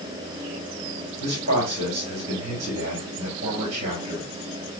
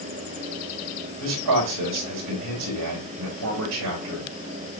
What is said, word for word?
This process has been hinted at in a former chapter.